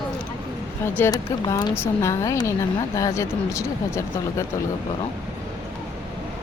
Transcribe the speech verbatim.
ஃபஜருக்கு பாங் சொன்னாங்க. இனி நம்ம தஹஜ்ஜத் முடிச்சுட்டு ஃபஜர் தொழுக தொழுக போகிறோம்.